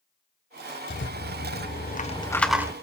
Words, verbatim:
(no speech)